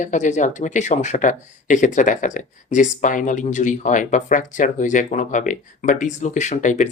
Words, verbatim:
দেখা যায় যে আলটিমেটলি সমস্যাটা এক্ষেত্রে দেখা যায় যে স্পাইনাল ইনজুরি হয় বা ফ্র্যাকচার হয়ে যায় কোনোভাবে বা ডিসলোকেশন টাইপের